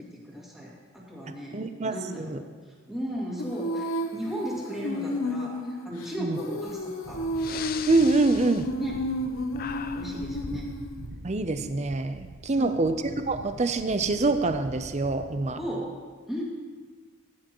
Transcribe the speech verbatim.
えてください。あとはね、ありまなんだろす。う。うん、そう。日本で作れるのだったら、あの、キノコのパスタとか、うんうんうん。ね、美味しいですよね。あ、いいですね。キノコ、うちそう。の、私ね、静岡なんですよ、今。おう、ん